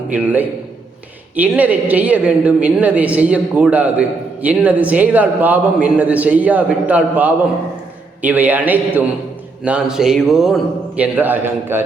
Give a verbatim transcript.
இல்லை. இன்னதை செய்ய வேண்டும், இன்னதை செய்யக்கூடாது, இன்னது செய்தால் பாவம், இன்னது செய்யாவிட்டால் பாவம், இவை அனைத்தும் நான் செய்வோன் என்ற அகங்காரம்.